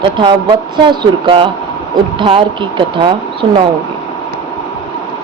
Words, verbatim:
तथा वत्सासुर का उद्धार की कथा सुनाऊंगी।